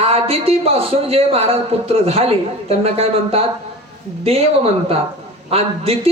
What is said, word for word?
आदितीपासून जे महाराज पुत्र झाले त्यांना काय म्हणतात? देव म्हणतात. आणि